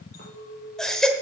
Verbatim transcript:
(no speech)